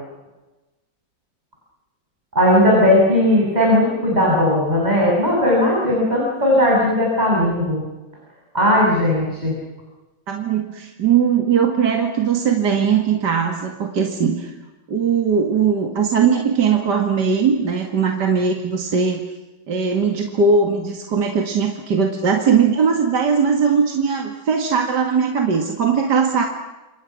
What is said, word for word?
Ainda bem que você é muito cuidadosa, né? Nossa, eu imagino tanto que seu jardim deve estar lindo. Ai, gente. Tá bonito. E eu quero que você venha aqui em casa, porque assim, o, o- a salinha pequena que eu arrumei, né, com macramê que você eh, me indicou, me disse como é que eu tinha, que eu, assim, me deu umas ideias, mas eu não tinha fechado ela na minha cabeça. Como que aquela